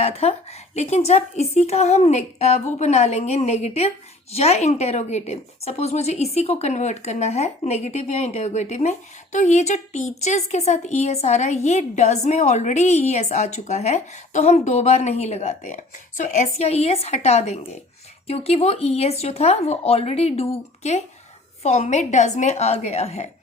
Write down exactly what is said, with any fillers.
था, लेकिन जब इसी का हम वो बना लेंगे नेगेटिव या इंटेरोगेटिव, सपोज मुझे इसी को कन्वर्ट करना है नेगेटिव या इंटेरोगेटिव में, तो ये जो टीचर्स के साथ ई एस आ रहा है ये डज में ऑलरेडी ई एस आ चुका है, तो हम दो बार नहीं लगाते हैं। सो एस या ई एस हटा देंगे, क्योंकि वो ई एस जो था वो ऑलरेडी डू के फॉर्म में डज में आ गया है।